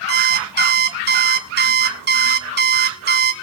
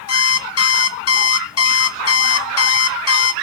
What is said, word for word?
(no speech)